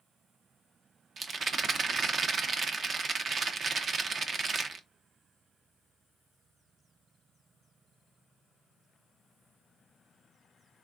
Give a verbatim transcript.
(no speech)